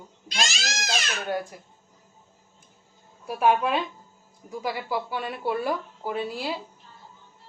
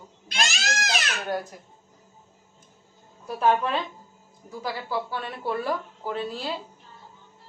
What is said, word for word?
ভাত দিয়েছি তাও পড়ে রয়েছে। তো তারপরে দু প্যাকেট পপকর্ন এনে করলো, করে নিয়ে